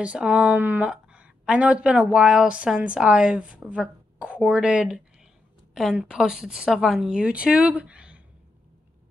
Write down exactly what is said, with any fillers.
Um, I know it's been a while since I've recorded and posted stuff on YouTube,